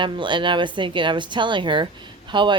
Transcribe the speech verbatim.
And I was thinking, I was telling her how I